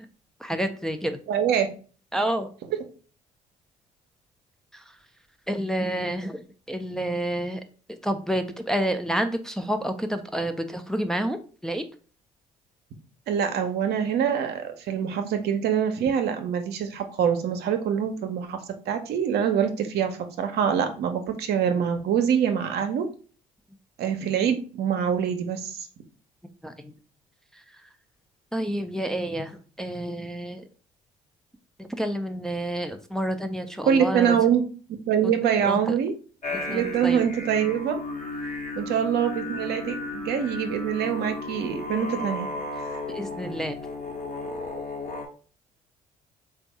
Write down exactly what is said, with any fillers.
حاجات زي كده. تمام. اه ال ال طب بتبقى اللي عندك صحاب او كده بت- بتخرجي معاهم العيد؟ لا، وانا هنا في المحافظه الجديده اللي انا فيها، لا ماليش اصحاب خالص. انا اصحابي كلهم في المحافظه بتاعتي اللي انا اتولدت فيها، فبصراحه لا، ما بخرجش غير مع جوزي يا مع اهله آه، في العيد ومع ولادي بس. أيوة، أيوة. طيب يا آية، آه نتكلم إن في مرة تانية إن شاء كل الله. سنه وانت طيبه وانت يا وانت عمري. كل سنة كل وانت سنه طيب. وانت طيبه. وان شاء الله باذن الله العيد الجاي يجي باذن الله ومعاكي بنوته تانية. بإذن الله.